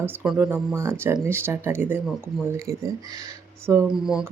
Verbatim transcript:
ಹಾಸ್ಕೊಂಡು ನಮ್ಮ journey start ಆಗಿದೆ. ಮಗು ಮಲಗಿದೆ. ಸೊ ಮಗು